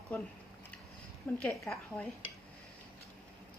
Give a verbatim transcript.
คนมันเกะกะหอย